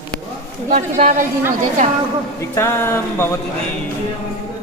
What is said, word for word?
बाकी बाबाले दिनु हुँदैछ। दीक्षा भवती